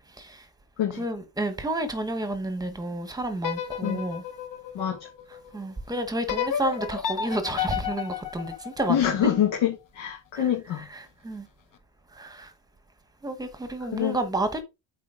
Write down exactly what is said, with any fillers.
그지? 그, 네, 평일 저녁에 갔는데도 사람 많고. 맞아. 어, 그냥 저희 동네 사람들 다 거기서 저녁 먹는 것 같던데 진짜 많던데. 그, 그니까. 응. 여기 그리고 뭔가 마들